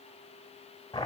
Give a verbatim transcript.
(no speech)